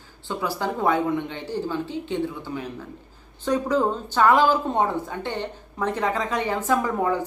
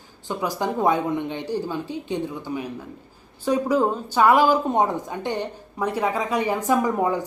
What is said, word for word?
So ప్రస్తుతానికి వాయుగుండంగా అయితే ఇది మనకి కేంద్రీకృతమైందండి. సో ఇప్పుడు చాలా వరకు మోడల్స్ అంటే మనకి రకరకాల ఎన్సెంబుల్ మోడల్స్